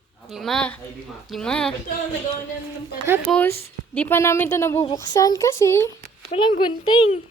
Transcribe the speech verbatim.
Lima. Lima. Tapos, di pa namin ito nabubuksan kasi walang gunting.